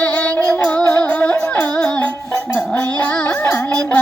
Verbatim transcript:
Dayal